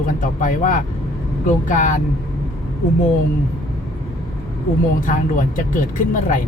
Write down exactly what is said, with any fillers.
กันต่อไปว่าโครงการอุโมงค์อุโมงค์ทางด่วนจะเกิดขึ้นเมื่อไหร่